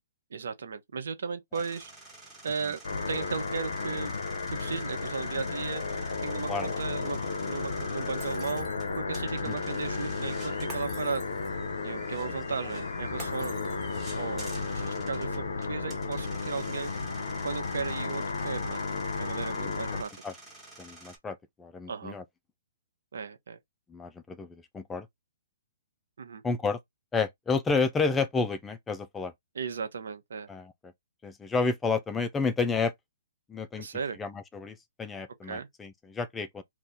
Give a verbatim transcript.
Exatamente. Mas eu também depois, eh, Uhum. tenho aquele dinheiro que que preciso, né, que uso no dia a dia, tenho numa Claro. conta numa numa num banco alemão, porque assim fica mais render juros, nem que não fica lá parado. E é o que é uma vantagem em relação ao caso do fundo português, é que posso retirar o dinheiro quando eu quero e onde quero, né, da maneira muito mais É prática. fantástico. É muito mais prático, claro. É muito Aham. melhor. É, é. Margem para dúvidas. Concordo. Uhum. Concordo. É. É o, tra é o Trade Republic, né? Que estás a falar. Exatamente, é. Ah, ok. Sim, sim. Já ouvi falar também. Eu também tenho a app. Ainda A tenho que sério? investigar mais sobre isso. Tenho a app também. Ok. Sim, sim. Já criei conta.